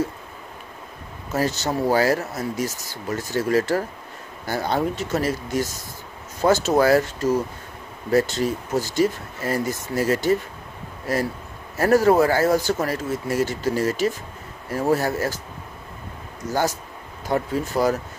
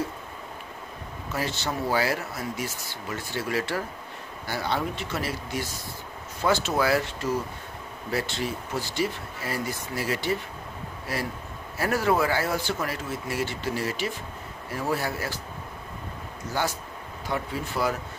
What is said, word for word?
connect some wire on this voltage regulator. Now I'm going to connect this first wire to battery positive and this negative, and another wire I also connect with negative to negative, and we have X last third pin for